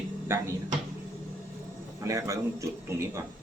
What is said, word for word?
ด้านนี้นะครับตอนแรกเราต้องจุดตรงนี้ก่อน